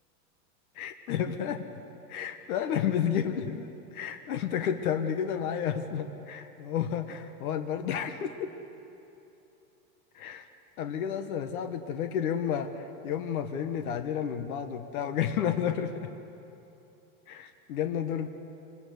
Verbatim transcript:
فعلا بتجيب. انت كنت قبل كده معايا اصلا. هو هو البرد. قبل كده اصلا يا صاحبي، انت فاكر يوم ما يوم ما فهمني تعدينا من بعض وبتاع، وجالنا دور. جالنا دور